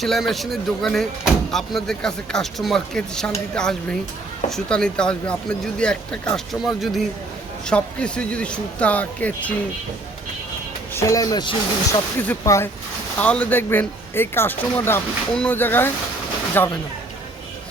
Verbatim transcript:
সেলাই মেশিনের দোকানে আপনাদের কাছে কাস্টমার কেটে শান্তিতে আসবেই, সুতা নিতে আসবে। আপনার যদি একটা কাস্টমার যদি সব কিছু যদি সুতা, কেচি, সেলাই মেশিন যদি সব কিছু পায়, তাহলে দেখবেন এই কাস্টমাররা আপনি অন্য জায়গায় যাবে না।